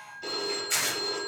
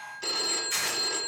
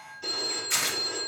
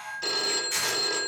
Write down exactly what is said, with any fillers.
(no speech)